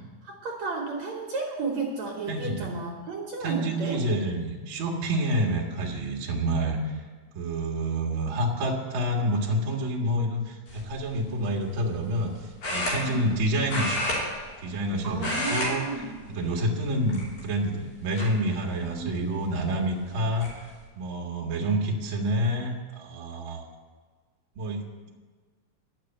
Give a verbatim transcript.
하카타를 또 텐진 거기했잖아, 얘기했잖아. 텐진은 텐진이 어때? 이제 쇼핑의 메카지. 정말 그 하카타는 뭐 전통적인 뭐 이런 백화점 있고 막 이렇다 그러면 텐진은 디자이너 쇼, 디자이너 쇼가 있고, 그러니까 요새 뜨는 브랜드들 메종 미하라 야수이로, 나나미카, 뭐 메종 키츠네, 어, 뭐